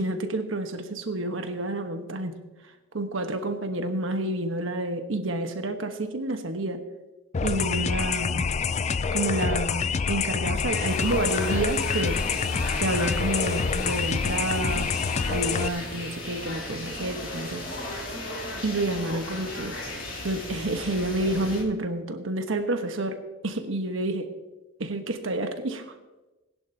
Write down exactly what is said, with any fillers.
Fíjate que el profesor se subió arriba de la montaña con cuatro compañeros más y vino la de, y ya eso era casi que en la salida. Y vino la, como la encargada, o sea, hay como varios días que, que hablan como de la entrada, ayudar, no sé qué, cómo pueden hacer, y lo llamaron como que, ella me dijo a mí y me preguntó, ¿dónde está el profesor? Y yo le dije, es el que está allá arriba.